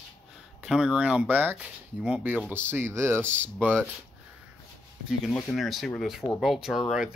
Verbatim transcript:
Coming around back, you won't be able to see this, but if you can look in there and see where those four bolts are right